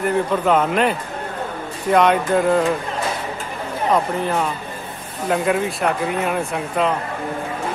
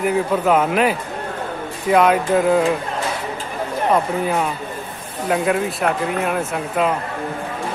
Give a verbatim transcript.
ਦੇ ਵੀ ਪ੍ਰਧਾਨ ਨੇ ਤੇ ਆ ਇੱਧਰ ਆਪਣੀਆਂ ਲੰਗਰ ਵੀ ਛਕ ਰਹੀਆਂ ਨੇ ਸੰਗਤਾਂ।